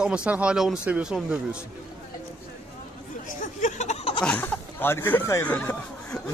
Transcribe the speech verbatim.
Ama sen hala onu seviyorsun, onu dövüyorsun. Harika bir hikaye bence.